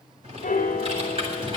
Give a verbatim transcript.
(no speech)